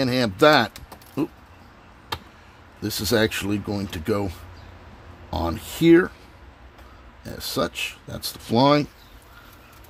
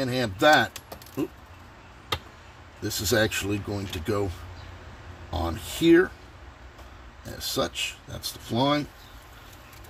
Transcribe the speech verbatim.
And have that. Oop. This is actually going to go on here as such. That's the fly.